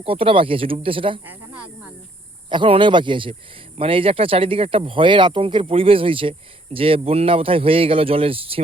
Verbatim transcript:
কতটা বাকি আছে ডুবতে সেটা? এখন অনেক বাকি আছে। মানে এই যে একটা চারিদিকে একটা ভয়ের আতঙ্কের পরিবেশ হয়েছে যে বন্যা কোথায় হয়ে গেল, জলের